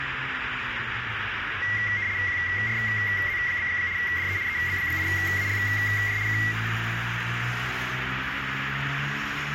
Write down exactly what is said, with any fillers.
(no speech)